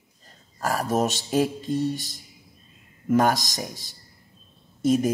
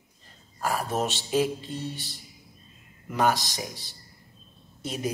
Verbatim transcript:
a dos x más seis y de